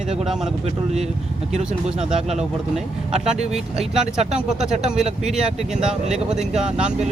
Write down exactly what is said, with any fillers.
అయితే కూడా మనకు పెట్రోల్ కిరోసిన్ పోసిన దాఖలాలు పడుతున్నాయి. అట్లాంటి ఇట్లాంటి చట్టం కొత్త చట్టం వీళ్ళకి పీడీ యాక్ట్ కింద లేకపోతే ఇంకా నాన్